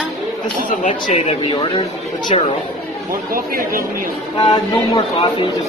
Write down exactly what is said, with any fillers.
This is a leche that we ordered with Gerald. More coffee or just me? Uh, no more coffee. Just